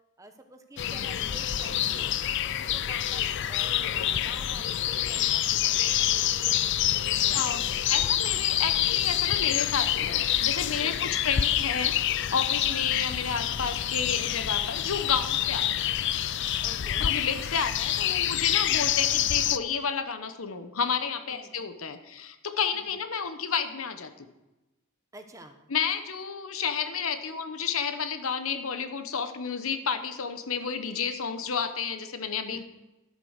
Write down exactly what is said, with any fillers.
Suppose की हाँ ऐसा मेरे एक्चुअली ऐसा ना मेरे साथ भी है। जैसे मेरे कुछ फ्रेंड्स हैं ऑफिस में या मेरे आसपास के जगह पर जो गाँव से आते हैं, जो विलेज से आते हैं, तो वो मुझे ना बोलते हैं कि देखो ये वाला गाना सुनो, हमारे यहाँ पे ऐसे होता है। तो कहीं ना कहीं ना मैं उनकी वाइब में आ जाती हूँ। अच्छा। मैं जो शहर में रहती हूँ और मुझे शहर वाले गाने, Bollywood, soft music, party songs में वही डीजे सॉन्ग्स जो आते हैं, जैसे मैंने अभी